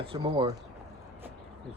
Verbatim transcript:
Some more.